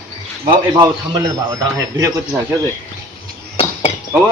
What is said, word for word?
বাবা এই বাবা থামলে বাবা দাও হ্যাঁ ভিডিও করতে থাকছে যে বাবা